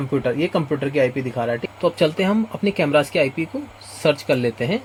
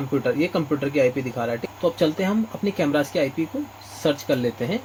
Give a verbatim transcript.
Computer, ये computer की IP दिखा रहा है। ठीक, तो अब चलते हैं हम अपने कैमरास की आईपी को सर्च कर लेते हैं।